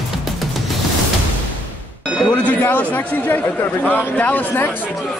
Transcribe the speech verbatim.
You want to do Dallas next, C J? Uh, Dallas next?